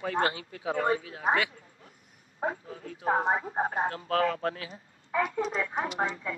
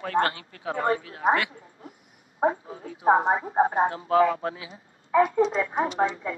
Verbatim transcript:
सफाई वहीं पे करवाएंगे जाके। तो अभी तो एकदम बाबा बने हैं।